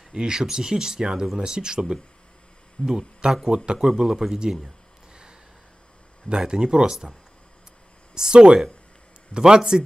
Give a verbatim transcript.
И еще психически надо выносить, чтобы ну, так вот такое было поведение. Да, это непросто. Соэ. двадцать